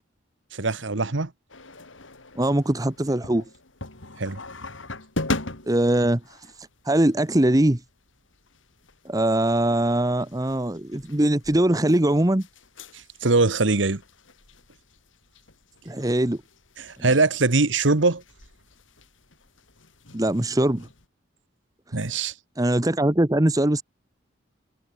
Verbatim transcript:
فراخ او لحمه. اه ممكن تحط فيها لحوم. حلو. آه هل الأكلة دي آه آه في دول الخليج عموما؟ في دول الخليج ايوه. حلو. هل الاكله دي شوربه؟ لا مش شرب. ماشي. انا قلت لك على فكره تسالني سؤال بس